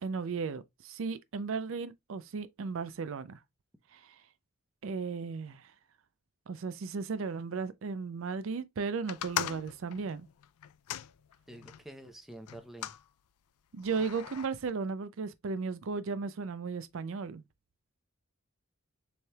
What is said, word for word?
en Oviedo, sí en Berlín o sí en Barcelona. Eh, o sea, sí se celebra en, Bra- en Madrid, pero en otros lugares también. Yo digo que sí en Berlín. Yo digo que en Barcelona porque los premios Goya me suena muy español.